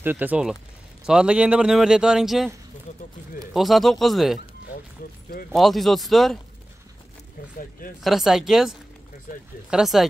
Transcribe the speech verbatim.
to'rttasi o'g'li. Soatlarga endi bir nomer aytib beringchi? to'qson to'qqiz lik. olti yuz o'ttiz to'rt qirq sakkiz qirq sakkiz